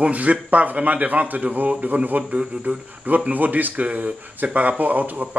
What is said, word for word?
Vous ne vivez pas vraiment des ventes de, vos, de, vos nouveaux, de, de, de, de votre nouveau disque, c'est par rapport à,